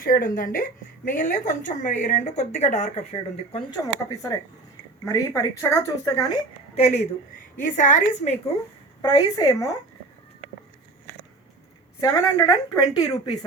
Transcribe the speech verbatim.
Shade ఉందండి. మిగిలిన కొంచెం ఈ రెండు కొద్దిగా డార్కర్ షేడ్ ఉంది, కొంచెం ఒక పిసరే, మరీ పరీక్షగా చూస్తే కానీ తెలీదు. ఈ శారీస్ మీకు ప్రైస్ ఏమో seven hundred and twenty rupees.